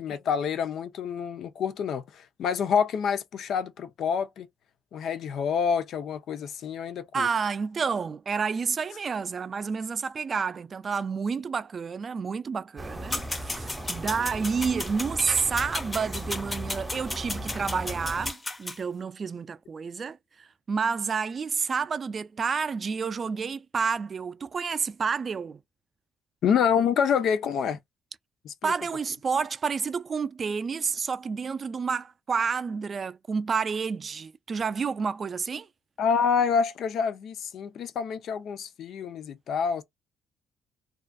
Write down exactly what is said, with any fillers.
metaleira muito não, não curto, não. Mas o rock mais puxado pro pop, um Red Hot, alguma coisa assim, eu ainda curto. Ah, então, era isso aí mesmo, era mais ou menos essa pegada. Então tava muito bacana, muito bacana. Daí, no sábado de manhã, eu tive que trabalhar, então não fiz muita coisa. Mas aí, sábado de tarde, eu joguei pádel. Tu conhece pádel? Não, nunca joguei. Como é? Explica Pádel um é um pouquinho. esporte parecido com tênis, só que dentro de uma quadra com parede. Tu já viu alguma coisa assim? Ah, eu acho que eu já vi sim, principalmente em alguns filmes e tal.